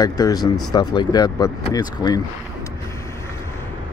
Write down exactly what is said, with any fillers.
factors and stuff like that, but it's clean.